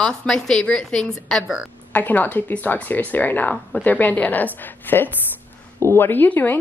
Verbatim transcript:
off my favorite things ever. I cannot take these dogs seriously right now with their bandanas. Fitz, what are you doing?